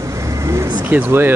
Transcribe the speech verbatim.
This kid's way